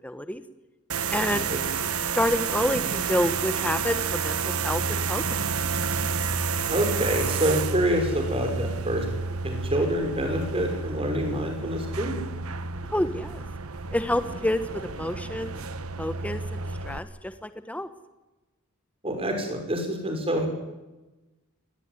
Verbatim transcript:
abilities. And starting early can build good habits for mental health and focus. Okay, so I'm curious about that first. Can children benefit from learning mindfulness too? Oh, yes. It helps kids with emotions, focus, and stress, just like adults. Well, excellent. This has been so